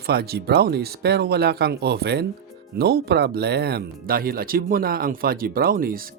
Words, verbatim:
fudgy brownies pero wala kang oven? No problem! Dahil achieve mo na ang fudgy brownies,